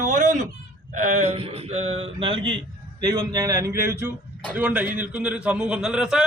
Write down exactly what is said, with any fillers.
ഓരോന്നും നൽകി ദൈവം ഞങ്ങളെ അനുഗ്രഹിച്ചു. അതുകൊണ്ട് ഈ നിൽക്കുന്നൊരു സമൂഹം നല്ല രസ